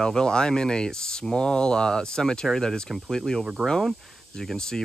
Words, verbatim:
Belleville. I'm in a small uh, cemetery that is completely overgrown. As you can see,